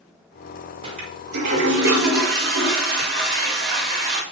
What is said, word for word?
(no speech)